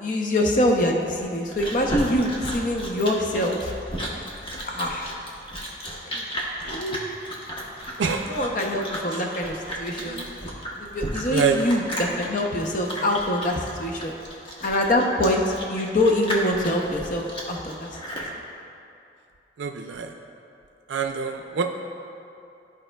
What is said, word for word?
Use yourself you are deceiving. So imagine you deceiving yourself. Ah. No one can help you from that kind of situation. It's only like, you that can help yourself out of that situation. And at that point, you don't even want to help yourself out of that situation. No be lie. And um, what